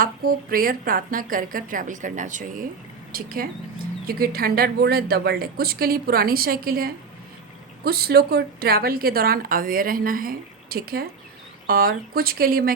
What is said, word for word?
आपको प्रेयर प्रार्थना कर कर ट्रैवल करना चाहिए, ठीक है, क्योंकि थंडरबोल्ट है, द वर्ल्ड है। कुछ के लिए पुरानी साइकिल है, कुछ लोग को ट्रैवल के दौरान अवेयर रहना है, ठीक है, और कुछ के लिए मैं